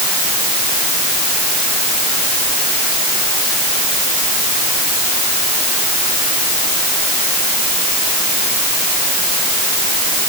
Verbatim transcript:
(no speech)